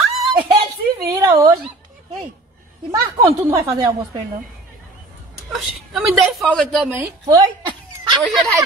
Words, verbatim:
Ele se vira hoje. Ei, e Marconi, tu não vai fazer almoço pra ele, não? Oxi, eu me dei folga também. Foi? Hoje ele vai